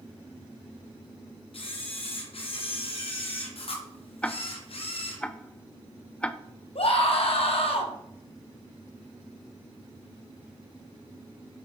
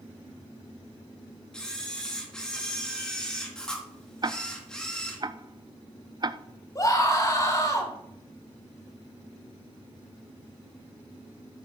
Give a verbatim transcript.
(no speech)